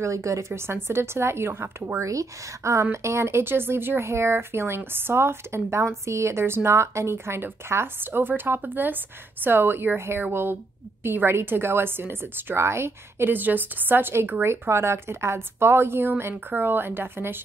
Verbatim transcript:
really good if you're sensitive to that. You don't have to worry. Um, and it just leaves your hair feeling soft and bouncy. There's not any kind of cast over top of this, so your hair will be ready to go as soon as it's dry. It is just such a great product. It adds volume and curl and definition